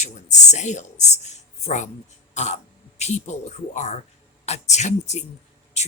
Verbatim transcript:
fraudulent sales from um, people who are attempting